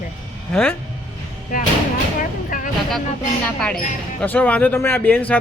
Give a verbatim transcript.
હે કાકા કુટુંબ ના પાડે. કશો વાંધો, તમે આ બેન સાથે